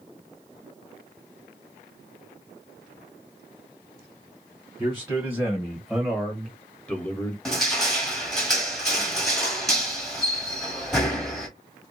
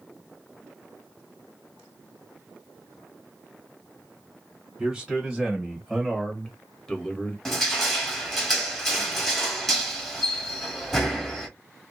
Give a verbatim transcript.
Here stood his enemy, unarmed, delivered.